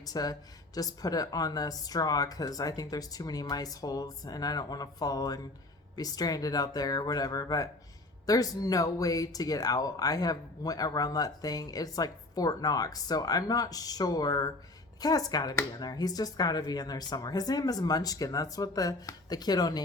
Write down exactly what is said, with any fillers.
to just put it on the straw because I think there's too many mice holes and I don't want to fall and be stranded out there or whatever. But there's no way to get out. I have went around that thing. It's like Fort Knox. So I'm not sure. The cat's got to be in there. He's just got to be in there somewhere. His name is Munchkin. That's what the, the kiddo name